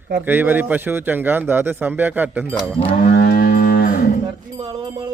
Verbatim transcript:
ਕਈ ਵਾਰੀ ਪਸ਼ੂ ਚੰਗਾ ਹੁੰਦਾ ਤੇ ਸੰਭਿਆ ਘੱਟ ਹੁੰਦਾ ਵਾ। ਕਰਦੀ ਮਾਲਵਾ ਮਾਲਵਾ